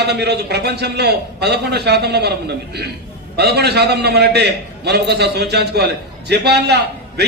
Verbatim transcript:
ఈరోజు ప్రపంచంలో పదకొండు శాతంలో మనం ఉన్నాం. పదకొండు శాతం ఉన్నామనంటే మనం ఒకసారి సూచించుకోవాలి. జపాన్ లా